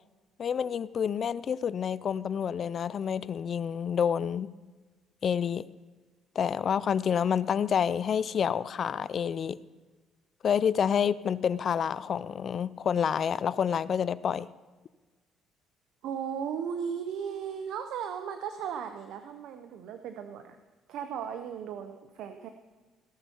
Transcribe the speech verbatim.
เฮ้ยมันยิงปืนแม่นที่สุดในกรมตำรวจเลยนะทำไมถึงยิงโดนเอลิแต่ว่าความจริงแล้วมันตั้งใจให้เฉี่ยวขาเอลิเพื่อที่จะให้มันเป็นภาระของคนร้ายอะแล้วคนร้ายก็จะได้ปล่อยโอ้งี้นี่เองเอาแสดงว่ามันก็ฉลาดนี่แล้วทำไมมันถึงเลิกเป็นตำรวจอ่ะแค่เพราะว่ายิงโดนแฟนแค่